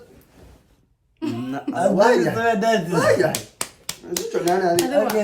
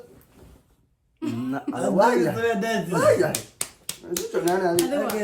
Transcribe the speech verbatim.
Vaya. Vaya. Eso